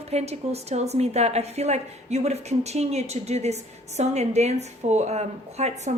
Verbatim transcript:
Pentacles tells me that I feel like you would have continued to do this song and dance for um, quite some